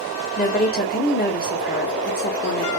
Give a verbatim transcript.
Nobody took any notice of her, except one of them.